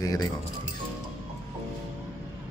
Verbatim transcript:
Kaya kita yung